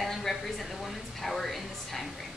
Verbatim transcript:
represent the women's power in this time frame.